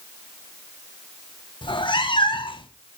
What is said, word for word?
(no speech)